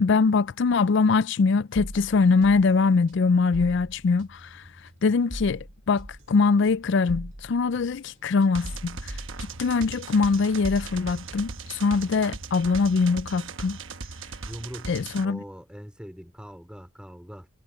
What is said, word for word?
Ben baktım ablam açmıyor. Tetris oynamaya devam ediyor. Mario'yu açmıyor. Dedim ki bak kumandayı kırarım. Sonra o da dedi ki kıramazsın. Gittim önce kumandayı yere fırlattım. Sonra bir de ablama bir yumruk attım. Yumruk. E, sonra O en sevdiğim kavga kavga.